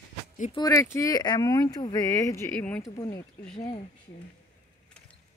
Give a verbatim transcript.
E por aqui é muito verde e muito bonito. Gente,